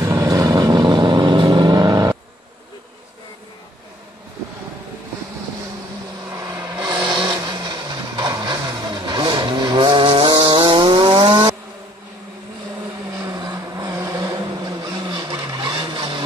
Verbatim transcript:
(no speech)